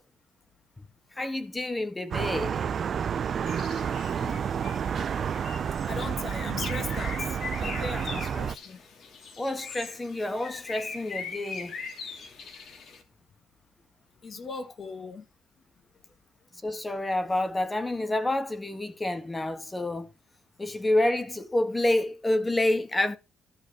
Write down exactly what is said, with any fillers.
How you doing, baby? I don't tire. I'm stressed out. My day has been stressful. What's stressing you? What's stressing your day? It's work, oh. So sorry about that. I mean, it's about to be weekend now, so we should be ready to oblate, oblate.